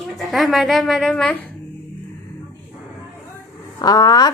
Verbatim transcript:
ได้ไหมได้ไหมได้ไหมอ๋อ